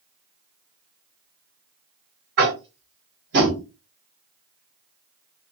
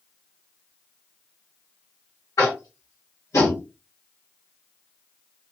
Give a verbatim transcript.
(no speech)